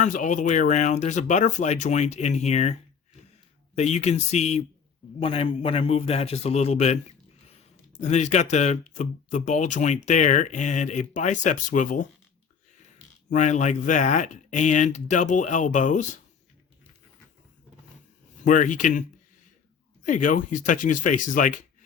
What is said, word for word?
arms all the way around. There's a butterfly joint in here that you can see when I when I move that just a little bit. And then he's got the, the, the ball joint there and a bicep swivel, right like that, and double elbows where he can, there you go, he's touching his face. He's like,